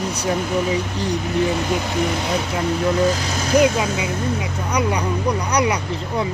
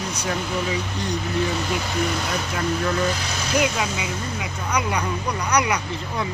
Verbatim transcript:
Bilsem dolu iyi biliyorum, getiriyorum, erkanı yolu. Peygamberin ümmeti Allah'ın kulu, Allah bizi onun